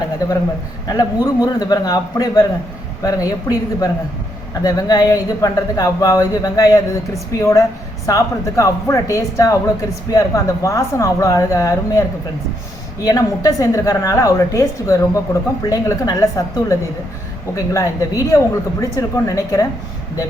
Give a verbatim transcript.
அதை பாருங்க, நல்லா முறு முருன்னு இந்த பாருங்கள், அப்படியே பாருங்கள் பாருங்கள் எப்படி இருக்குது பாருங்கள். அந்த வெங்காயம் இது பண்ணுறதுக்கு அவ்வளோ இது வெங்காயம் இது கிறிஸ்பியோட சாப்பிட்றதுக்கு அவ்வளோ டேஸ்ட்டாக அவ்வளோ கிறிஸ்பியாக இருக்கும். அந்த வாசனை அவ்வளோ அழகு அருமையாக இருக்குது ஃப்ரெண்ட்ஸ். ஏன்னா முட்டை சேர்ந்துருக்கறனால அவ்வளோ டேஸ்ட்டு ரொம்ப கொடுக்கும், பிள்ளைங்களுக்கு நல்ல சத்து உள்ளது இது. ஓகேங்களா, இந்த வீடியோ உங்களுக்கு பிடிச்சிருக்கும்னு நினைக்கிறேன். இந்த